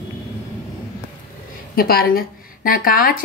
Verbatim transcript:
இங்க பாருங்க நான் காய்ச்ச